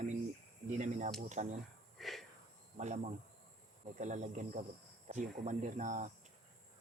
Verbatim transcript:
namin, hindi namin naabutan yan. Malamang may kalalagyan ka. Kasi yung commander na